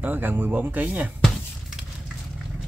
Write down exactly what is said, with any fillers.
nó gần mười bốn ki lô gam nha.